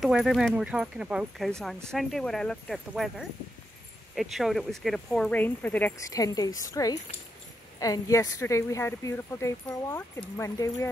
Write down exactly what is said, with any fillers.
The weathermen were talking about, because on Sunday when I looked at the weather, it showed it was going to pour rain for the next ten days straight. And yesterday we had a beautiful day for a walk, and Monday we had